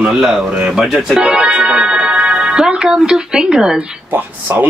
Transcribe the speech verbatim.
நல்ல ஒரு budget segment. Welcome to Fingers. Wow, sound